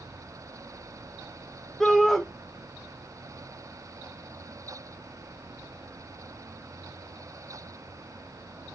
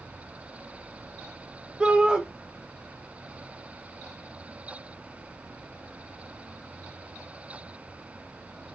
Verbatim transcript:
Philip!